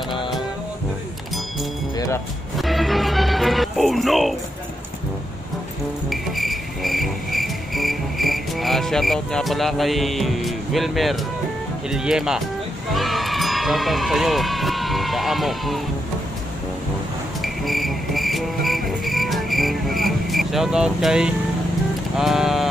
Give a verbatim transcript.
berak. Oh no. Uh, shoutout nga pala kay Wilmer Ilyema. Shoutout sa'yo, kaamo. Shoutout kay uh,